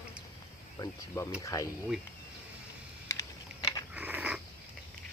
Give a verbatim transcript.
มันบ่มีไข่อุ้ย